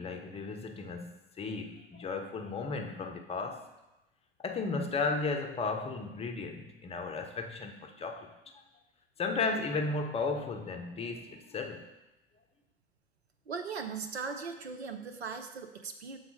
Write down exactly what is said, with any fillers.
like revisiting a safe, joyful moment from the past. I think nostalgia is a powerful ingredient in our affection for chocolate, sometimes even more powerful than taste itself. Well, yeah, nostalgia truly amplifies the experience.